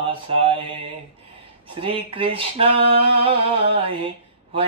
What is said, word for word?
श्री कृष्णाय